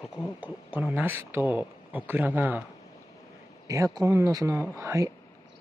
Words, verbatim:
ここ、こ、このナスとオクラがエアコンのその、はい、